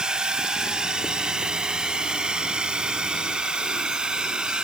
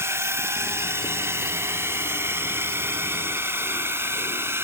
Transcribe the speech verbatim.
(no speech)